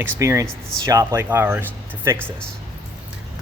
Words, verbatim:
experienced shop like ours to fix this.